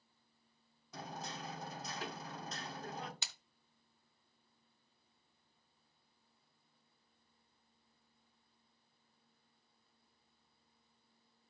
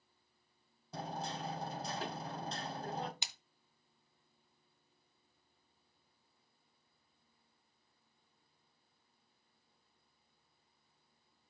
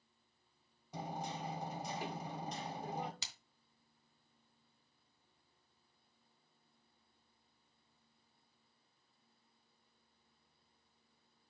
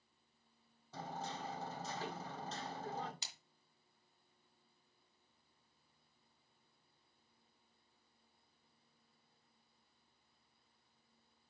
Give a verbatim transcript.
(no speech)